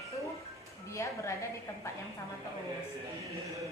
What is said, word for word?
itu dia berada di tempat yang sama terus.